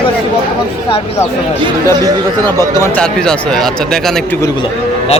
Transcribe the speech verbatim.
বর্তমান চার পিস আছে। দুইটা বিক্রি করছে না, বর্তমান চার পিস আছে। আচ্ছা দেখান একটু গরুগুলো।